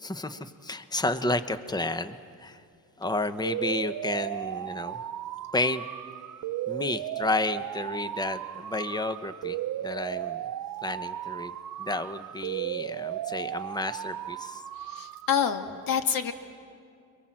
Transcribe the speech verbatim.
Sounds like a plan. Or maybe you can, you know, paint me trying to read that biography that I'm planning to read. That would be, I would say, a masterpiece. Oh, that's a